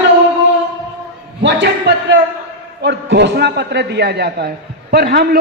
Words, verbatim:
लोगों को वचन पत्र और घोषणा पत्र दिया जाता है, पर हम लोग